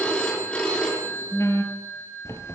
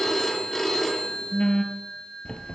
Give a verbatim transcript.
(no speech)